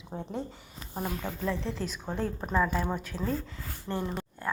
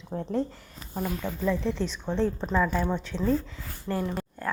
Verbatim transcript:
వెళ్ళి మనం డబ్బులు అయితే తీసుకోవాలి. ఇప్పుడు నా టైం వచ్చింది. నేను